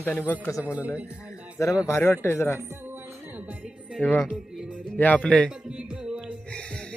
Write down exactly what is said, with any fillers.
त्याने बघ कसं बनवलंय, जरा बघ भारी वाटतंय जरा. हे बघ हे आपले